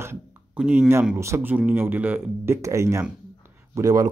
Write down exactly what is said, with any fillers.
ku ñuy ñaanlu chaque jour ñu ñëw di la dékk ay ñaan bu dee wàllu